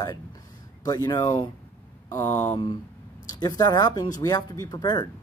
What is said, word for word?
But, you know, um, if that happens, we have to be prepared.